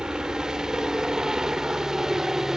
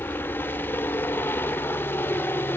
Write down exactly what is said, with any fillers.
(no speech)